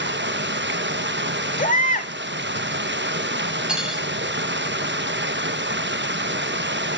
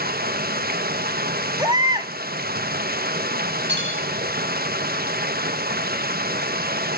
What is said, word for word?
(no speech)